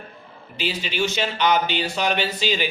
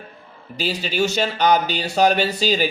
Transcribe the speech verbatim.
the institution of the insolvency